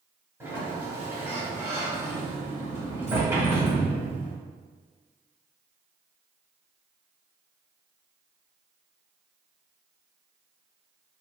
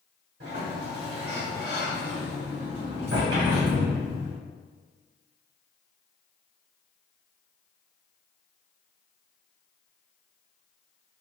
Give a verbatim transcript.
(no speech)